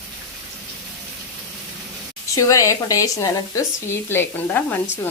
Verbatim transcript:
sugar వేయకుండా వేసింది అన్నట్టు, స్వీట్ లేకుండా మంచిగా